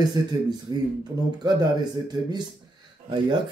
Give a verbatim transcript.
ესეთების პნობკა და ესეთების აი აქ